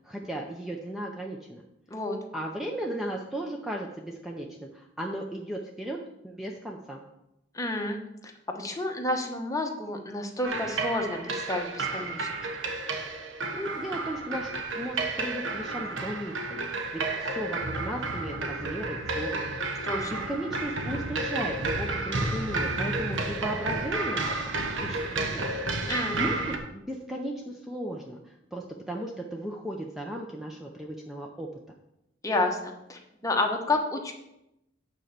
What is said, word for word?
хотя ее длина ограничена. Вот. А время для нас тоже кажется бесконечным. Оно идет вперед без конца. М. А почему нашему мозгу настолько сложно представить бесконечность? Ну, дело в том, что наш мозг привык к вещам с границами, ведь все вокруг нас имеет размеры и формы. Точно. Бесконечность не встречается в опыте напрямую, поэтому и воображение наше лишь пример. М. Мыслить бесконечно сложно, просто потому что это выходит за рамки нашего привычного опыта. Ясно. Ну, а вот как ученые